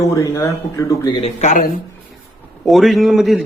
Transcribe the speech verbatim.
original कुठली duplicate आहे, कारण ओरिजिनल मध्ये